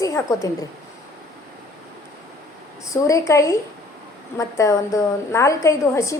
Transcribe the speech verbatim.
ಹಾಕೋತೀನಿ ರೀ. ಸೂರೆಕಾಯಿ ಮತ್ತು ಒಂದು ನಾಲ್ಕೈದು ಹಸಿ